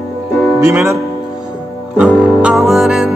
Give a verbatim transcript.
B minor. I went in